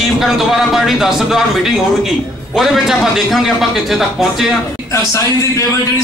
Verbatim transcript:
ਕਰਨ ਦੁਬਾਰਾ ਪਾਰਟੀ ਦਸ ਦਿਨ मीटिंग होगी ਉਹਦੇ ਵਿੱਚ ਆਪਾਂ ਦੇਖਾਂਗੇ ਆਪਾਂ ਕਿੱਥੇ ਤੱਕ ਪਹੁੰਚੇ ਆ। ਐਕਸਾਈਜ਼ ਦੀ ਪੇਮੈਂਟ